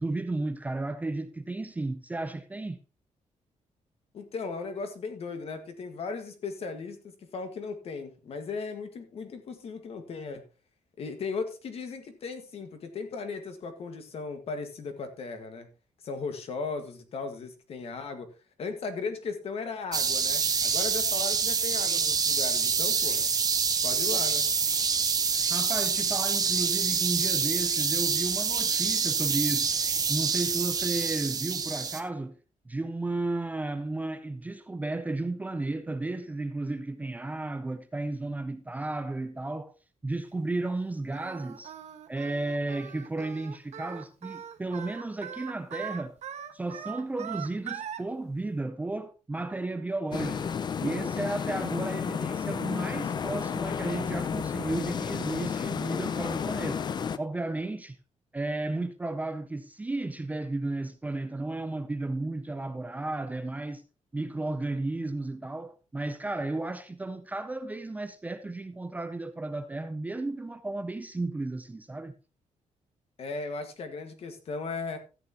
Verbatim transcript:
Duvido muito, cara. Eu acredito que tem sim. Você acha que tem? Então, é um negócio bem doido, né? Porque tem vários especialistas que falam que não tem, mas é muito, muito impossível que não tenha. E tem outros que dizem que tem sim, porque tem planetas com a condição parecida com a Terra, né? Que são rochosos e tal, às vezes que tem água. Antes a grande questão era a água, né? Agora já falaram que já tem água nos outros lugares, então, pô, pode ir lá, né? Rapaz, te falar inclusive que um dia desses eu vi uma notícia sobre isso. Não sei se você viu por acaso, de uma, uma descoberta de um planeta desses, inclusive que tem água, que está em zona habitável e tal. Descobriram uns gases é, que foram identificados que, pelo menos aqui na Terra, só são produzidos por vida, por matéria biológica. E essa é até agora a evidência mais próxima que a gente já conseguiu de que existe vida fora do planeta. Obviamente, é muito provável que se tiver vida nesse planeta, não é uma vida muito elaborada, é mais micro-organismos e tal. Mas, cara, eu acho que estamos cada vez mais perto de encontrar vida fora da Terra, mesmo de uma forma bem simples, assim, sabe? É, eu acho que a grande questão é